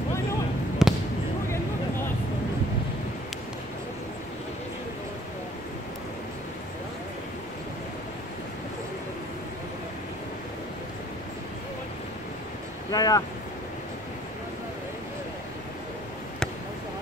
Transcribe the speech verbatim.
Ja, ja.